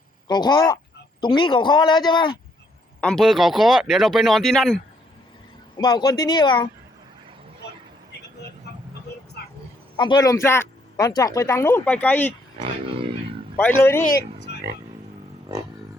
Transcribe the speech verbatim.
เกาะค้อตรงนี้เกาะค้อแล้วใช่ไหมอำเภอเกาะค้อเดี๋ยวเราไปนอนที่นั่นบ่าวคนที่นี่บ่าวอำเภอหล่มสักตอนจากไปทางนู้นไปไกลอีกไปเลยนี่อีก